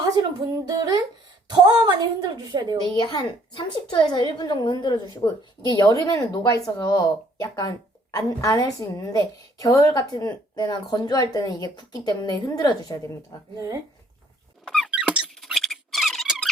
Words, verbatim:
하시는 분들은 더 많이 흔들어 주셔야 돼요. 네, 이게 한 삼십 초에서 일 분 정도 흔들어 주시고, 이게 여름에는 녹아 있어서 약간 안, 안 할 수 있는데 겨울 같은 데나 건조할 때는 이게 굳기 때문에 흔들어 주셔야 됩니다. 네.